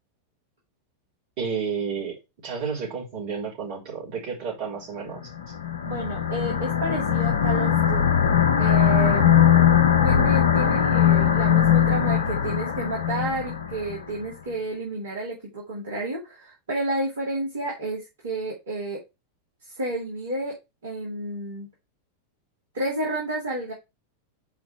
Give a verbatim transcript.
Y ya te lo estoy confundiendo con otro. ¿De qué trata más o menos? Bueno, eh, es parecido a Call of Duty. Eh, tiene, tiene la misma trama de que tienes que matar y que tienes que eliminar al equipo contrario, pero la diferencia es que eh, se divide en trece rondas al